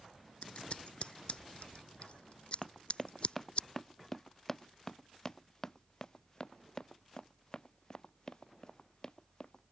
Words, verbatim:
(no speech)